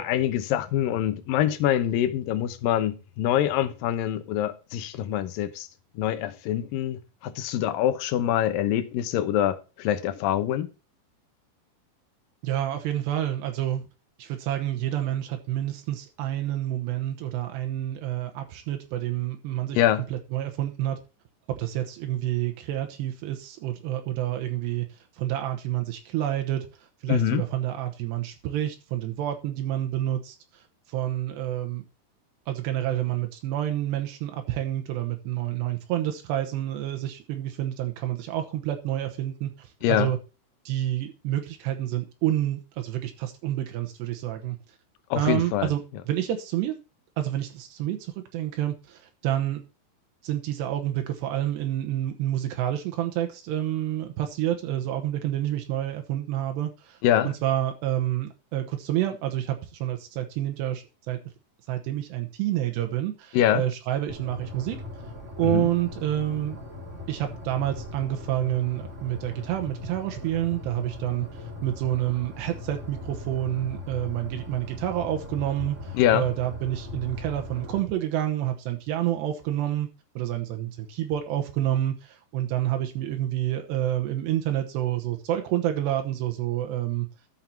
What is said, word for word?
einige Sachen und manchmal im Leben, da muss man neu anfangen oder sich nochmal selbst neu erfinden. Hattest du da auch schon mal Erlebnisse oder vielleicht Erfahrungen? Ja, auf jeden Fall. Also ich würde sagen, jeder Mensch hat mindestens einen Moment oder einen äh, Abschnitt, bei dem man sich Ja, komplett neu erfunden hat. Ob das jetzt irgendwie kreativ ist oder, oder irgendwie von der Art, wie man sich kleidet, vielleicht sogar mhm. von der Art, wie man spricht, von den Worten, die man benutzt, von, ähm, also generell, wenn man mit neuen Menschen abhängt oder mit neuen, neuen Freundeskreisen äh, sich irgendwie findet, dann kann man sich auch komplett neu erfinden. ja, Also die Möglichkeiten sind un, also wirklich fast unbegrenzt, würde ich sagen. auf jeden Ähm, Fall. also Ja. wenn ich jetzt zu mir, also wenn ich jetzt zu mir zurückdenke, dann sind diese Augenblicke vor allem in, in, in musikalischen Kontext ähm, passiert, äh, so Augenblicke, in denen ich mich neu erfunden habe. Und Ja, zwar ähm, äh, kurz zu mir, also ich habe schon als seit Teenager, seit, seitdem ich ein Teenager bin, äh, ja, schreibe ich und mache ich Musik. mhm. Und ähm, ich habe damals angefangen mit der Gitarre, mit Gitarre spielen. Da habe ich dann mit so einem Headset-Mikrofon äh, mein, Gi- meine Gitarre aufgenommen. Äh, Ja, da bin ich in den Keller von einem Kumpel gegangen, habe sein Piano aufgenommen oder sein, sein, sein Keyboard aufgenommen. Und dann habe ich mir irgendwie äh, im Internet so, so Zeug runtergeladen, so, so ähm,